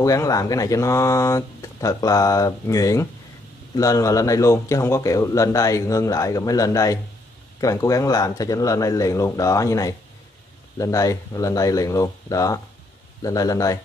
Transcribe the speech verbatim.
Cố gắng làm cái này cho nó thật là nhuyễn, lên và lên đây luôn, chứ không có kiểu lên đây ngưng lại rồi mới lên đây. Các bạn cố gắng làm sao cho nó lên đây liền luôn, đó như này, lên đây lên đây liền luôn, đó, lên đây lên đây